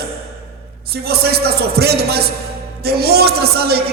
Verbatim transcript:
Se você está sofrendo, mas demonstra essa alegria